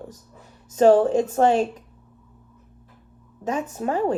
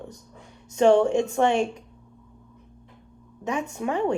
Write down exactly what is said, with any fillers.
So it's like, that's my way